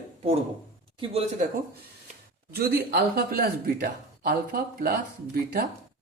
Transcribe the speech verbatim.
পড়ব। কি বলেছে দেখো, যদি alpha plus beta alpha plus beta